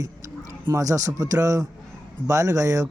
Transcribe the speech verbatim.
माझा सुपुत्र बालगायक